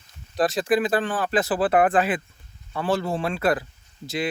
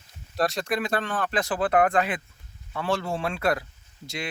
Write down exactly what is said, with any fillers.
तर शेतकरी मित्रांनो, आपल्यासोबत आज आहेत अमोल भाऊ मनकर, जे